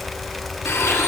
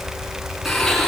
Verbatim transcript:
(no speech)